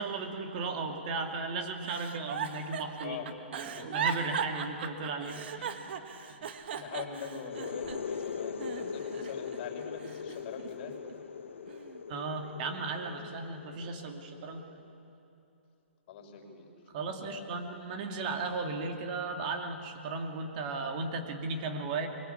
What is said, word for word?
غلط القراءة وبتاع فلازم شعرك يبقى من نجيب محفوظ مهاب الريحاني اللي انت بتقول عليه. نحاول نلغي تعليم بس الشطرنج ده. اه يا عم علم سهل مفيش اسهل من الشطرنج. خلاص يا كبير. خلاص قشطة، ما ننزل على القهوة بالليل كده ابقى اعلمك الشطرنج وانت وانت تديني كام رواية